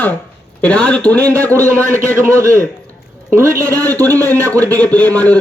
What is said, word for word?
ஏதாவது துணி இருந்தா கொடுங்கம்மான்னு கேட்கும் போது உங்க வீட்டுல ஏதாவது துணிமணி இருந்தா கொடுப்பீங்க பிரியமானவர்.